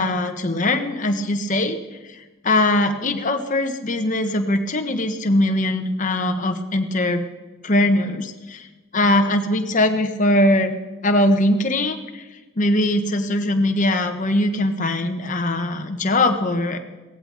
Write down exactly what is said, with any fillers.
uh, to learn, as you say. Uh, it offers business opportunities to millions uh, of entrepreneurs. Uh, as we talked before about LinkedIn, maybe it's a social media where you can find a job or